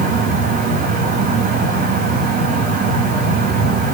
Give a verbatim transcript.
(no speech)